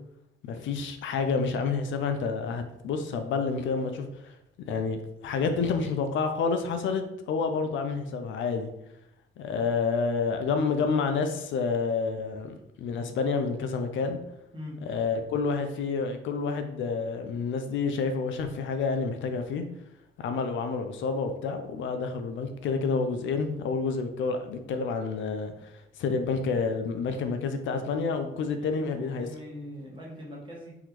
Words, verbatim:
مفيش حاجة مش عامل حسابها، انت هتبص هتبلم كده لما تشوف يعني حاجات انت مش متوقعها خالص حصلت، هو برضه عامل حسابها عادي. آه، جم جمع ناس آه، من اسبانيا من كذا مكان. مم. آه، كل واحد فيه كل واحد آه، من الناس دي شايف هو شايف في حاجة يعني محتاجها فيه. عملوا وعملوا عصابة وبتاع، وبقى دخلوا البنك. كده كده هو جزئين، أول جزء بيتكو- بيتكلم عن آه، سرقة البنك البنك المركزي بتاع اسبانيا، والجزء التاني هيس- اسم البنك المركزي.